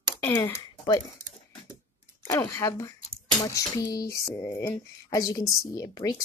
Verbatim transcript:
Eh, but I don't have much peace, and as you can see, it breaks